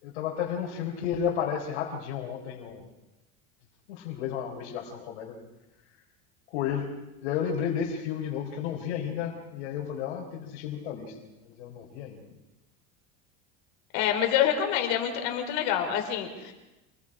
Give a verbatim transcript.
Eu tava até vendo um filme que ele aparece rapidinho ontem, no, um filme inglês, uma investigação comédia, né? Com ele. E aí eu lembrei desse filme de novo, que eu não vi ainda, e aí eu falei, ah, tem que assistir o Brutalista, mas eu não vi ainda. É, mas eu recomendo, é muito, é muito legal. Assim,